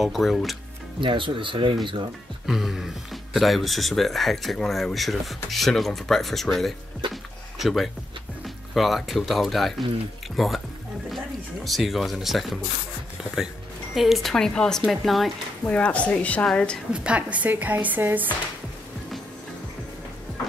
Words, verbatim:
grilled. Yeah, that's what the salami's got. Mm. Today was just a bit hectic, wasn't it? We should have shouldn't have gone for breakfast, really. Should we? I feel like that killed the whole day. Mm. Right. I'll see you guys in a second with Poppy. It is twenty past midnight. We are absolutely shattered. We've packed the suitcases.